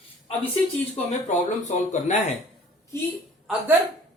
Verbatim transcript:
अब इसी चीज को हमें प्रॉब्लम सॉल्व करना है कि अगर